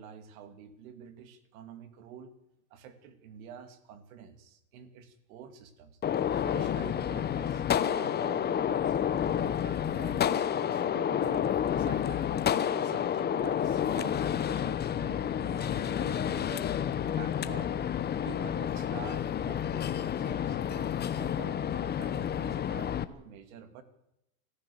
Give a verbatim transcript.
Realize how deeply British economic rule affected India's confidence in its own systems, especially during its colonial something that is capital start major but